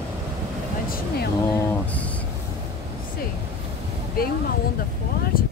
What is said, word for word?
Vai de chinelo, nossa, né? Sei. Veio uma onda forte.